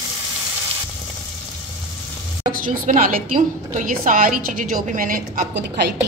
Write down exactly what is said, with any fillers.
Juice बना लेती हूँ। तो ये सारी चीज़ें जो भी मैंने आपको दिखाई थी